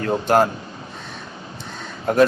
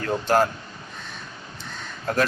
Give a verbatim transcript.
योगदान। अगर